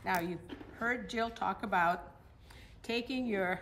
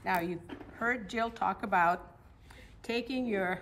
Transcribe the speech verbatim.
Now, you've heard Jill talk about taking your